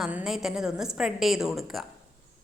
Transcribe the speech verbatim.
നന്നായി തന്നെ ഇതൊന്ന് സ്പ്രെഡ് ചെയ്ത് കൊടുക്കുക.